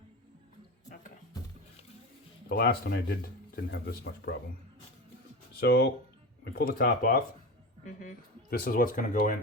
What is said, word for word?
Okay. The last one I did didn't have this much problem. So we pull the top off. Mm-hmm. This is what's going to go in